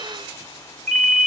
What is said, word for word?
(no speech)